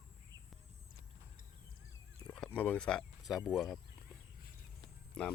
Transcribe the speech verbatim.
มาเบิ่งสระสระบัวครับ